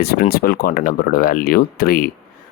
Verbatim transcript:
Is principal quantum நம்பரோட value three.